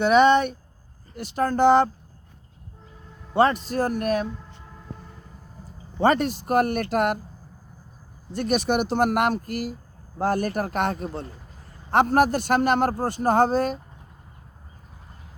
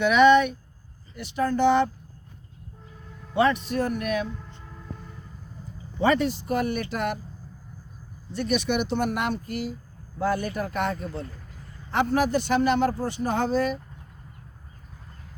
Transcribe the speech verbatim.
Sarai, stand up. What's your name? What is called letter? জিজ্ঞেস করে তোমার নাম কি বা লেটার কাকে বলে। আপনাদের সামনে আমার প্রশ্ন হবে